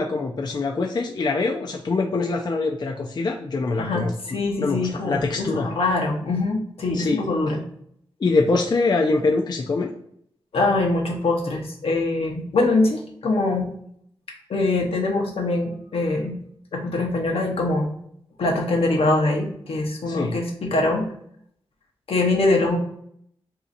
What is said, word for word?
como, pero si me la cueces y la veo, o sea, tú me pones la zanahoria entera cocida, yo no me la como. Sí, sí, no me gusta. Sí, la textura. Raro. Uh-huh. Sí, sí, un poco dura. ¿Y de postre hay en Perú que se come? Ah, hay muchos postres. Eh, bueno, en sí, como eh, tenemos también eh, la cultura española, hay como platos que han derivado de ahí, que es uno sí. que es picarón, que viene de los